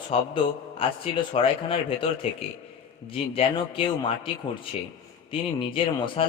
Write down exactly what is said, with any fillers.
শব্দ আসছিল সরাইখানার ভেতর থেকে, যেন কেউ মাটি খুঁড়ছে। তিনি নিজের মশাল